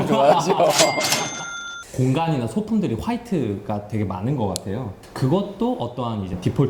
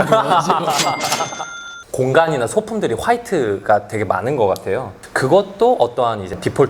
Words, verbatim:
공간이나 소품들이 화이트가 되게 많은 것 같아요. 그것도 어떠한 이제 디폴트